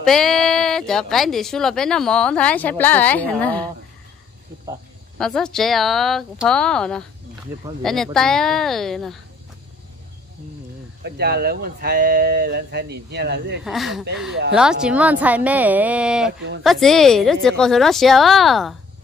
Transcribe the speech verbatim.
bé cho cái thì xu là bé nó mòn thái xếp lá ấy nó rất trẻ ở phó nè đây này tay ơi nè bây giờ lớn mình xài lớn xài nhỉ nha là gì nó chỉ muốn xài mẹ có gì nó chỉ có số nó xíu